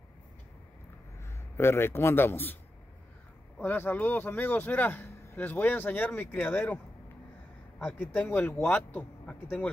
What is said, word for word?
A ver, Rey, ¿cómo andamos? Hola, saludos amigos. Mira, les voy a enseñar mi criadero. Aquí tengo el guato, aquí tengo el